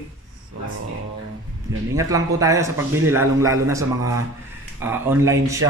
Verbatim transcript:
So, yun, ingat lang po tayo sa pagbili, lalong-lalo na sa mga uh, online shop.